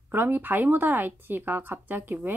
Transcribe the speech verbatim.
그럼 이 바이모달 아이티가 갑자기 왜